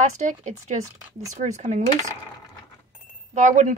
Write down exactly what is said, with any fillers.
plastic, it's just the screws coming loose. Though I wouldn't